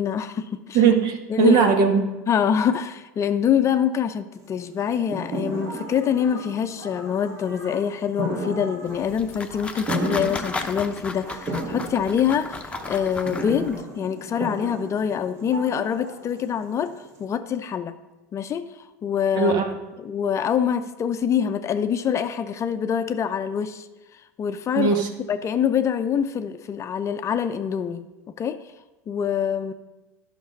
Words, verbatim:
لأ لإن لأ عجبني. آه، الإندومي بقى ممكن عشان ت تشبعي هي هي م فكرتها إن هي ما فيهاش مواد غذائية حلوة مفيدة للبني آدم، فأنتِ ممكن تعملي إيه مثلًا تخلّيها مفيدة، تحطّي عليها آآ بيض، يعني اكسري عليها بيضاية أو اتنين وهي قرّبت تستوي كده على النار وغطّي الحلة ماشي، و حلو أوي. وأول ما تستوي وسيبيها ما تقلّبيش ولا أي حاجة، خلّي البيضاية كده على الوش، وارفعي ماشي. الأندومي يبقى كإنه بيض عيون في ال في ال على ال على الإندومي أوكي، و